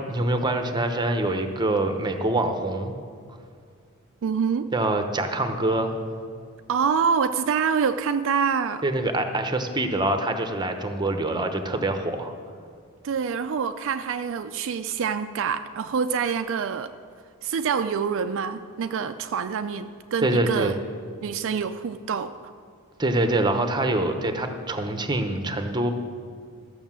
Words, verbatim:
有没有关注其他山？有一个美国网红嗯哼，叫甲亢哥，哦，我知道，我有看到。对那个 I I Show Speed，然后他就是来中国旅游，然后就特别火。对，然后我看他也有去香港，然后在那个是叫游轮吗？那个船上面跟一个对对对女生有互动。对对对，然后他有对他重庆、成都